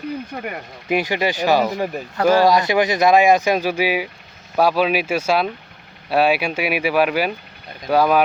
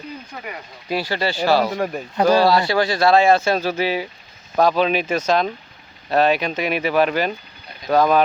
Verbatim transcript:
তিনশো টাকা তো আশেপাশে যারাই আছেন যদি পাপড় নিতে চান এখান থেকে নিতে পারবেন। তো আমার